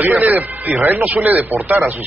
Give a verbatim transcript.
Israel no suele deportar a sus